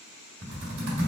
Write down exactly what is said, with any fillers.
(no speech)